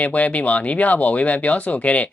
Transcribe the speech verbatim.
ပွဲပြီးမှာနီးပြပေါ်ဝေဖန်ပြောဆိုခဲ့တဲ့